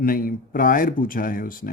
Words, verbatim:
नहीं, प्रायर पूछा है उसने।